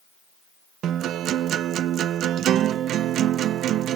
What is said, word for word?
(no speech)